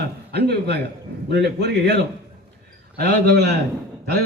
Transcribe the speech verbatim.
அன்பு வைப்பாங்க. உன்னுடைய கோரிக்கை ஏறும். அதாவது தலைவர்